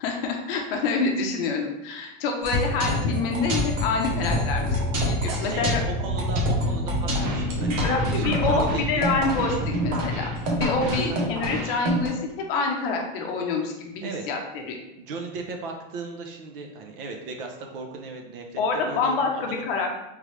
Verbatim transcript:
Ben öyle düşünüyorum. Çok böyle her filminde hep aynı karaktermiş gibi geliyor. Mesela O konuda o konuda haklısın. bir o, bir de Ryan Gosling mesela. Bir o, bir Henry, Ryan Gosling hep aynı karakteri oynuyormuş gibi bir Evet. hissiyat veriyor. Johnny Depp'e baktığımda şimdi hani evet Vegas'ta Korku Nev- Nefret'te Orada rolü bambaşka bir karakter.